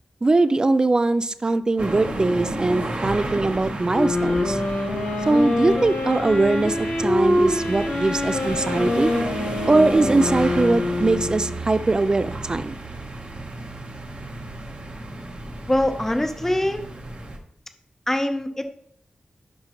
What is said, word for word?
We're the only ones counting birthdays and panicking about milestones. So, do you think our awareness of time is what gives us anxiety? Or is anxiety what makes us hyper aware of time? Well, honestly, I'm it